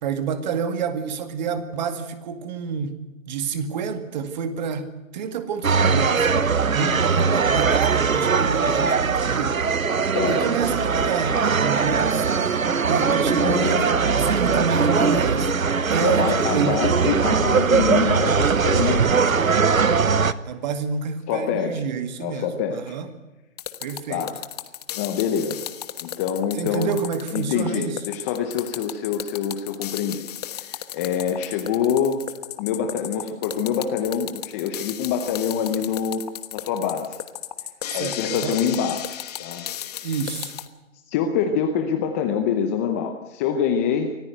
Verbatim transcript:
Perde o batalhão e a, só que daí a base ficou com de cinquenta, foi para trinta pontos. A base nunca recupera energia, é isso mesmo. Uhum. Perfeito. Tá. Não, beleza. Então, Você então, entendeu como é que funciona entendi. Isso? Deixa eu só ver se eu, se eu, se eu, se eu, se eu compreendi. É, chegou o meu batalhão, vamos supor que o meu batalhão, eu cheguei, eu cheguei com um batalhão ali no, na tua base. Aí eu queria fazer um embate. Tá? Isso. Se eu perder, eu perdi o batalhão, beleza, normal. Se eu ganhei,